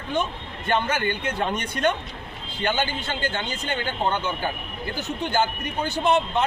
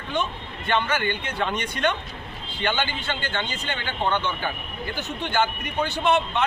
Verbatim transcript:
যে আমরা রেলকে জানিয়েছিলাম, শিয়ালদা ডিভিশনকে জানিয়েছিলাম এটা করা দরকার। এতে শুধু যাত্রী পরিষেবা